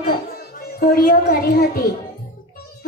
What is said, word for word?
હોડીઓ કરી હતી.